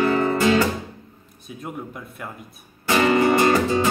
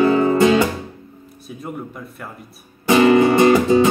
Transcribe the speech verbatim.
C'est dur de ne pas le faire vite.